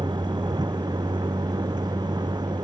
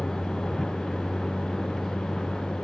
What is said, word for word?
(no speech)